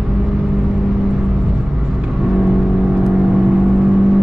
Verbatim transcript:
(no speech)